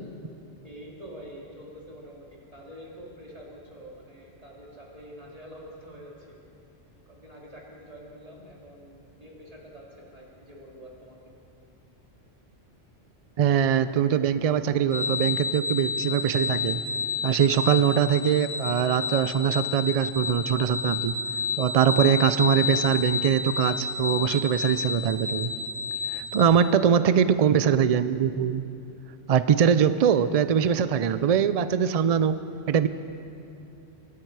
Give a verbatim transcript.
এই তো ভাই চলতেছে মোটামুটি, কাজের খুব প্রেশার বুঝছো, মানে কাজের চাপে নাজেহাল অবস্থা হয়ে যাচ্ছে। কয়েকদিন আগে চাকরিতে জয়েন করলাম, এখন এই প্রেশারটা যাচ্ছে ভাই, যে বলবো আর তোমাকে। হ্যাঁ, তুমি তো ব্যাংকে আবার চাকরি করো, তো ব্যাংকের তো একটু বেশিরভাগ প্রেশারই থাকে। আর সেই সকাল নটা থেকে আহ, রাত সন্ধ্যা সাতটা অব্দি কাজ করতে হলো, ছটা সাতটা অব্দি। তো তার উপরে কাস্টমারের প্রেশার, ব্যাংকের এত কাজ, তো অবশ্যই তো প্রেশার হিসেবে থাকবে তুমি। তো আমারটা তোমার থেকে একটু কম প্রেশারে থাকি আমি যেহেতু। আর টিচারের জব তো তো এত বেশি প্রেশার থাকে না, তবে এই বাচ্চাদের সামলানো এটা